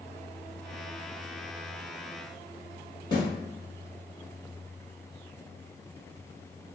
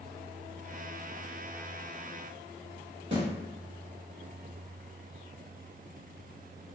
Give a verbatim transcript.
(no speech)